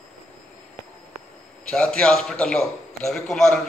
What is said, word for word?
జాతీయ హాస్పిటల్లో రవికుమార్